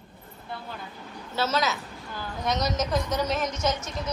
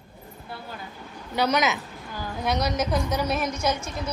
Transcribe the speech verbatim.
डमणा डमणा सांग देख तर मेहंदी चलती कि